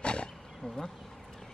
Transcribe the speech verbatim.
好吧。